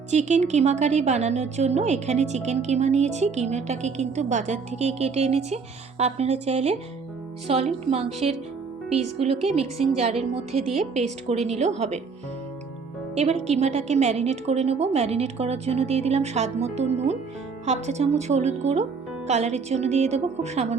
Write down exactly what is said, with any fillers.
Chicken কিমা কারি বানানোর জন্য এখানে চিকেন কিমা নিয়েছি। কিমাটাকে কিন্তু বাজার থেকেই কেটে এনেছি। আপনারা চাইলে সলিড মাংসের পিসগুলোকে মিক্সিং জারের মধ্যে দিয়ে পেস্ট করে নিলেও হবে। এবারে কিমাটাকে ম্যারিনেট করে নেব। ম্যারিনেট করার জন্য দিয়ে দিলাম স্বাদ মতো নুন, হাফ চা চামচ হলুদ গুঁড়ো, কালারের জন্য দিয়ে দেবো খুব সামান্য